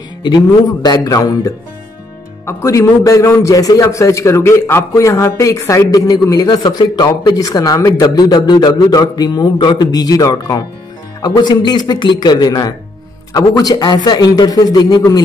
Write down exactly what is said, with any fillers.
Remove background. आपको remove background जैसे ही आप सर्च करोगे आपको यहाँ पे एक साइट देखने को मिलेगा सबसे टॉप पे, जिसका नाम है W W W dot remove dot B जी डॉट कॉम। आपको सिंपली इस पे क्लिक कर देना है। आपको कुछ ऐसा इंटरफेस देखने को मिलेगा।